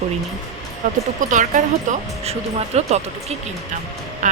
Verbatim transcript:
করিনি। যতটুকু দরকার হতো শুধুমাত্র ততটুকুই কিনতাম।